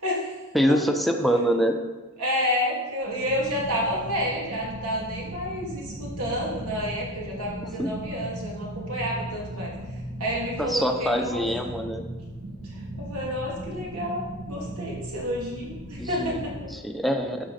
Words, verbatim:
Fez a sua semana, né? É, que eu, e eu já tava velha, já não tava nem mais escutando na época, eu já tava com dezenove anos, já não acompanhava tanto mais. Aí ele me Na falou, sua ele fase mostrou. emo, né? Eu falei, nossa, que legal, gostei desse elogio. Gente, é.